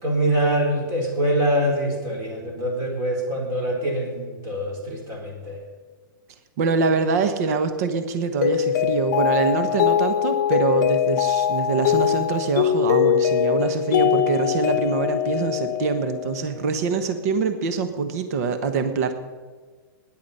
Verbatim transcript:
combinar escuelas e historias. Entonces, pues cuando la tienen todos, tristemente. Bueno, la verdad es que en agosto aquí en Chile todavía hace frío. Bueno, en el norte no tanto, pero desde, el s- desde la zona centro hacia abajo aún sí, aún hace frío porque recién la primavera empieza en septiembre. Entonces, recién en septiembre empieza un poquito a, a templar.